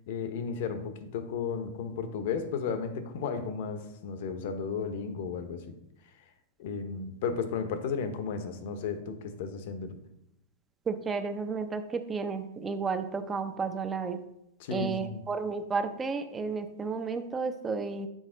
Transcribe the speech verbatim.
eh, iniciar un poquito con, con portugués, pues obviamente como algo más, no sé, usando Duolingo o algo así. Eh, pero pues por mi parte serían como esas, no sé, tú qué estás haciendo. Qué chévere esas metas que tienes. Igual toca un paso a la vez. Sí, sí, Eh, sí. por mi parte, en este momento estoy